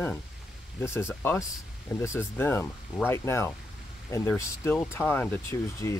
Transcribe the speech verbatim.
This is us and this is them right now. And there's still time to choose Jesus.